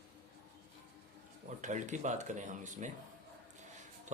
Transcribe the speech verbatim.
और थर्ड की बात करें हम इसमें